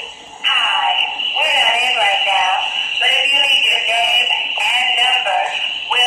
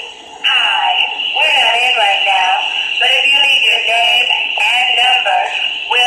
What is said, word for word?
Hi, we're not in right now, but if you leave your name and number, we'll